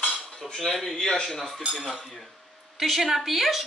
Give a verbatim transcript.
To przynajmniej ja się na stypie napiję. Ty się napijesz?